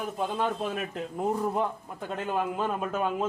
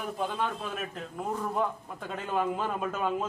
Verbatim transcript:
அது பதினாறு பதினெட்டு நூறுரூபா மற்ற கடையில் வாங்கும்போது நம்மள்ட்ட வாங்கும்போது